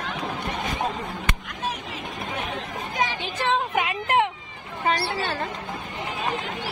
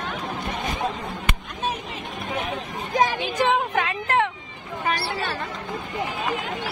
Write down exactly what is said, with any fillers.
front